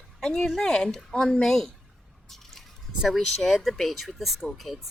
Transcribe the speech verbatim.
and you land on me. So we shared the beach with the school kids.